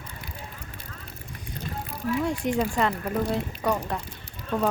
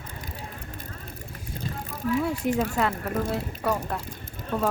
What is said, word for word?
โอ้ยสีสันๆปะลูกเอ้ยเกาะกัน